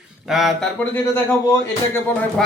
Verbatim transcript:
তারপরে যেটা দেখাবো এটাকে বলা হয়